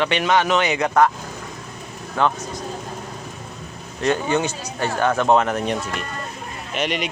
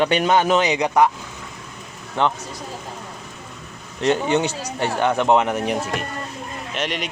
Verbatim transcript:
Tapin ma ano eh gata. No? Y- yung is- ay, ah, sabawan natin yun, sige. Eh, lilig